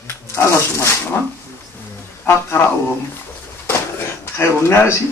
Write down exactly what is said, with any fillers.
هذا سبحانه وتعالى أقرأهم خير الناس